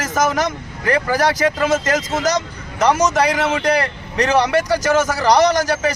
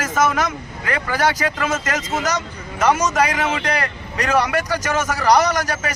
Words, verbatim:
ఇస్తా ఉన్నాం. రేపు ప్రజాక్షేత్రంలో తెలుసుకుందాం. దమ్ము ధైర్యం ఉంటే మీరు అంబేద్కర్ చౌరస్తాకు రావాలని చెప్పేసి